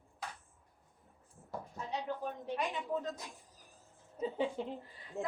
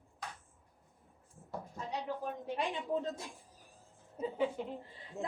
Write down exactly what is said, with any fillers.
At ano kung... Ay, napudot.